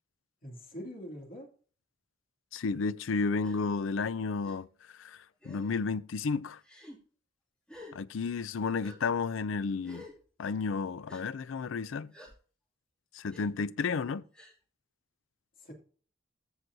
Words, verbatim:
¿En serio, de verdad? Sí, de hecho yo vengo del año dos mil veinticinco. Aquí se supone que estamos en el año, a ver, déjame revisar, setenta y tres, ¿o no? Se-